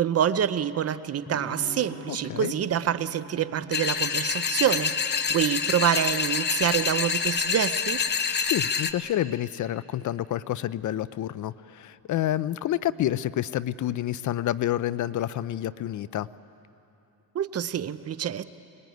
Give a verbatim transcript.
Coinvolgerli con attività semplici, Okay. così da farli sentire parte della conversazione. Vuoi provare a iniziare da uno di questi gesti? Sì, mi piacerebbe iniziare raccontando qualcosa di bello a turno. Ehm, come capire se queste abitudini stanno davvero rendendo la famiglia più unita? Molto semplice.